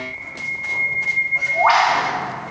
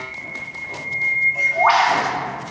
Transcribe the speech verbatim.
(no speech)